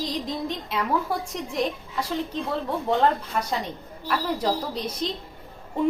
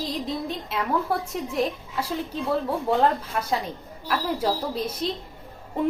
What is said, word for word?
দিন দিন এমন হচ্ছে যে আসলে কি বলবো, বলার ভাষা নেই। আপনি যত বেশি